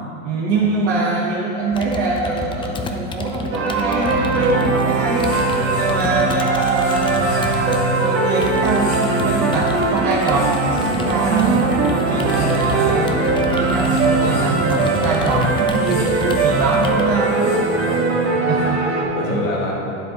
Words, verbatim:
Ừm, nhưng nhưng mà nhiều lúc em thấy là ở ở thành phố nó cũng hay hay hay kêu là đổi tiền không, nhưng mà không có ai chọn, lo lắng đổi tiền đi ra đổi tiền mà không có ai chọn thì thì đó cũng, a thực sự là là